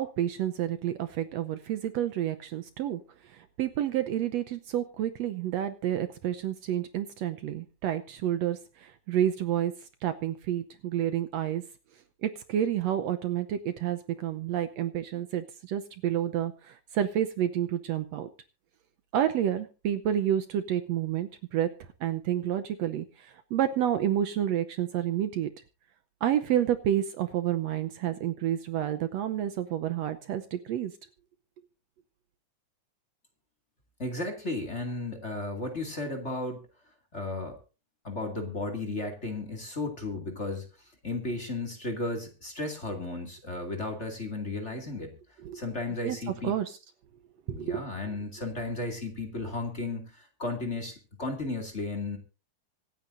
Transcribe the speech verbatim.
Patients directly affect our physical reactions too. People get irritated so quickly that their expressions change instantly. Tight shoulders, raised voice, tapping feet, glaring eyes. It's scary how automatic it has become, like impatience, it's just below the surface waiting to jump out. Earlier, people used to take moment, breath, and think logically, but now emotional reactions are immediate. I feel the pace of our minds has increased while the calmness of our hearts has decreased. Exactly, and uh, what you said about uh, about the body reacting is so true because impatience triggers stress hormones uh, without us even realizing it. Sometimes I Yes, see of people, course. yeah, and sometimes I see people honking continuous, continuously in